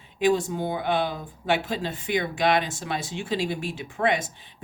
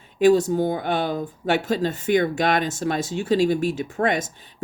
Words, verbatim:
It was more of like putting a fear of God in somebody. So you couldn't even be depressed